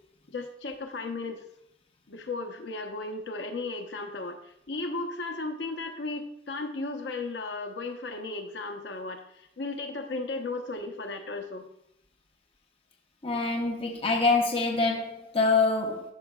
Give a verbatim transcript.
Just check a five minutes before we are going to any exams or what. E-books are something that we can't use while uh, going for any exams or what. We'll take the printed notes only for that also. And we, I can say that the